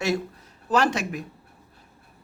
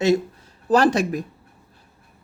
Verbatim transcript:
এই ওয়ান থাকবে।